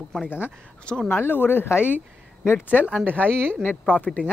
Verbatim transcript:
Book பண்ணிக்கோங்க. So நல்ல ஒரு high net sale and high net ப்ராஃபிட்டுங்க.